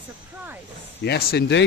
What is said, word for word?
Surprise. Yes, indeed.